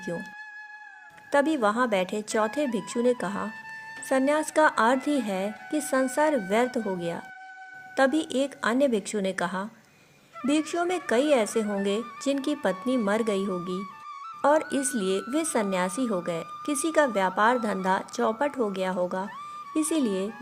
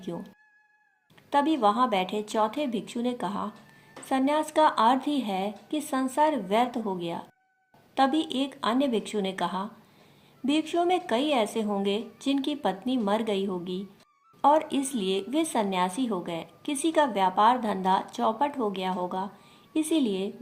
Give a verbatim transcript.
क्यों? तभी वहां बैठे चौथे भिक्षु ने कहा, संन्यास का अर्थ ही है कि संसार व्यर्थ हो गया। तभी एक अन्य भिक्षु ने कहा, भिक्षुओं में कई ऐसे होंगे जिनकी पत्नी मर गई होगी और इसलिए वे सन्यासी हो गए। किसी का व्यापार धंधा चौपट हो गया होगा, इसीलिए